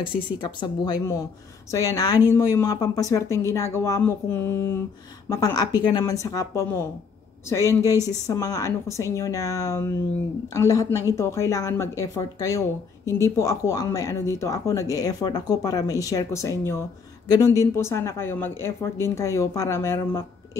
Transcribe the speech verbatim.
nagsisikap sa buhay mo. So yan, aanin mo yung mga pampaswerteng ginagawa mo kung mapang-api ka naman sa kapwa mo. So ayan guys, is sa mga ano ko sa inyo na um, ang lahat ng ito kailangan mag-effort kayo. Hindi po ako ang may ano dito, ako nag-e-effort ako para ma-share ko sa inyo. Ganun din po sana kayo, mag-effort din kayo para meron